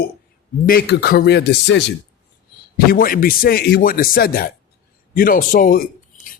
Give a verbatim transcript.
make a career decision. He wouldn't be saying, he wouldn't have said that. You know, so